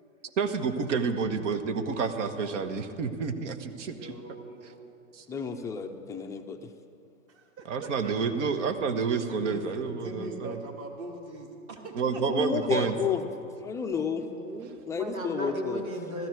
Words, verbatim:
Chelsea go cook everybody, but they go cook Arsenal especially. They won't feel like cooking anybody. Arsenal they will no. Arsenal they always collect. I don't understand. What, what, what's the point? I don't know. Like this